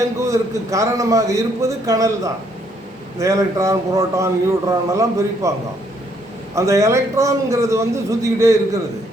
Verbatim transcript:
இயங்குவதற்கு காரணமாக இருப்பது கனல் தான். இந்த எலக்ட்ரான், புரோட்டான், நியூட்ரான் எல்லாம் பிரிப்பாங்க. அந்த எலக்ட்ரான்ங்கிறது வந்து சுற்றிக்கிட்டே இருக்கிறது.